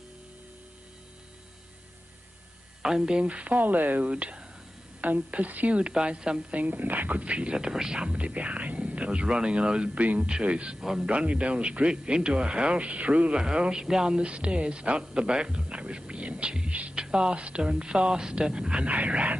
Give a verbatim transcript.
I'm being followed and pursued by something. And I could feel that there was somebody behind. I was running and I was being chased. I'm running down the street, into a house, through the house. Down the stairs. Out the back. And I was being chased. Faster and faster. And I ran.